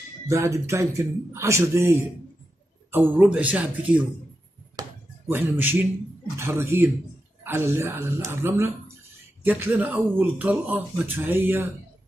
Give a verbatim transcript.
بعد بتاع يمكن عشر دقايق او ربع ساعه كتير واحنا ماشيين متحركين على على الرمله، جات لنا اول طلقه مدفعيه